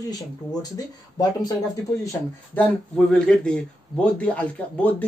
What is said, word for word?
position, towards the bottom side of the position, then we will get the both the alka both the